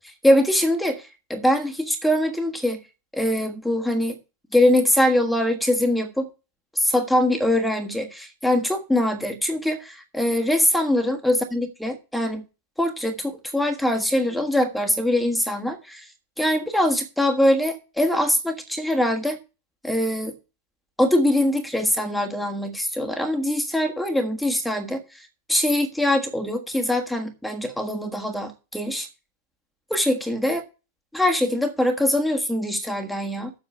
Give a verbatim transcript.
Ya, bir de şimdi, e, ben hiç görmedim ki, eee, bu, hani, geleneksel yollarla çizim yapıp satan bir öğrenci. Yani, çok nadir. Çünkü, eee, ressamların özellikle, yani, portre, tu tuval tarzı şeyler alacaklarsa bile insanlar, yani, birazcık daha, böyle, eve asmak için herhâlde, eee, adı bilindik ressamlardan almak istiyorlar ama dijital öyle mi? Dijitalde bir şeye ihtiyaç oluyor ki zaten bence alanı daha da geniş. Bu şekilde, her şekilde para kazanıyorsun dijitalden ya.